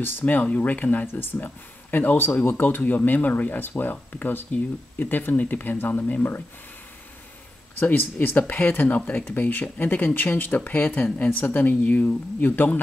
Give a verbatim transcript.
you smell, you recognize the smell. And also it will go to your memory as well, because you it definitely depends on the memory. So it's, it's the pattern of the activation, and they can change the pattern, and suddenly you you don't